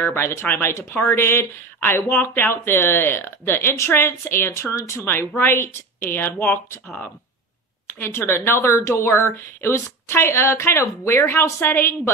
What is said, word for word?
By the time I departed, I walked out the the entrance and turned to my right and walked, um, entered another door. It was ty- uh, kind of warehouse setting, but